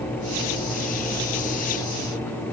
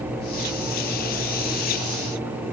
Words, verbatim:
(no speech)